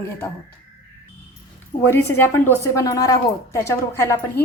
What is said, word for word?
घेत आहोत. वरीचे जे आपण डोसे बनवणार आहोत त्याच्यावर खायला आपण ही